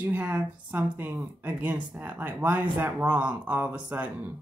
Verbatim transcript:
you have something against that? Like, why is that wrong all of a sudden?